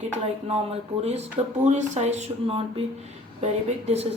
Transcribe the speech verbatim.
it like normal puris. The puri size should not be very big. This is